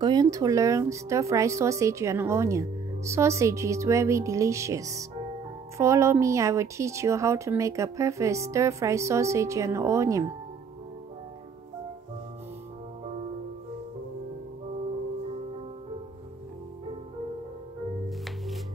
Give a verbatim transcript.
going to learn stir-fried sausage and onion. Sausage is very delicious. Follow me, I will teach you how to make a perfect stir-fried sausage and onion.